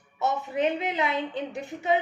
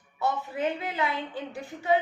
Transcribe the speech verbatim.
of railway line in difficult